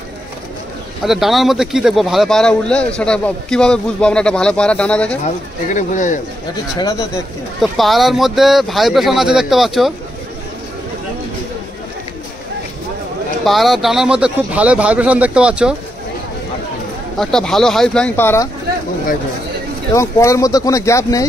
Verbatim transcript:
আচ্ছা, ডানার মধ্যে কি দেখবো ভালো পায়রা উঠলে সেটা কিভাবে বুঝবো আমরা একটা ভালো পায়রা ডানা দেখে? এখানে বোঝা যাবে একটু ছেড়াতে দেখতে। তো পায়রার মধ্যে ভাইব্রেশন আছে দেখতে পাচ্ছ, পায়রার ডানার মধ্যে খুব ভালো ভাইব্রেশন দেখতে পাচ্ছ, একটা ভালো হাই ফ্লাইং পায়রা এবং পরের মধ্যে কোনো গ্যাপ নেই।